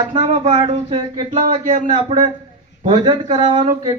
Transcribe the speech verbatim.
પ્રાર્થનામાં ભાડું છે, કેટલા વાગે એમને આપણે ભોજન કરાવવાનું,